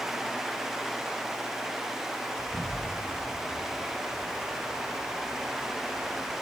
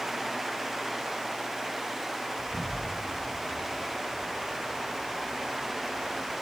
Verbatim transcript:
(no speech)